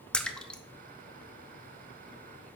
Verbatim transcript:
(no speech)